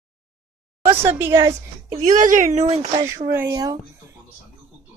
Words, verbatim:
What's up, you guys? If you guys are new in Clash Royale,